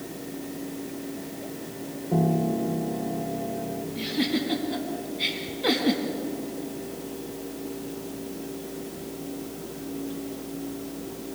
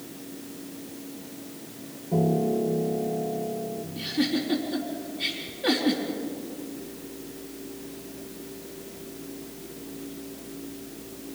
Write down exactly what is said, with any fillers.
(no speech)